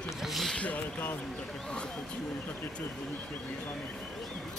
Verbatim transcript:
Czerwonikie, ale tam takie chodziło i takie czerwonikie wyjechane.